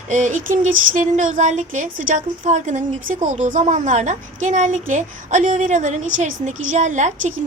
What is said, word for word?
E, iklim geçişlerinde özellikle sıcaklık farkının yüksek olduğu zamanlarda genellikle aloe veraların içerisindeki jeller çekilmektedir.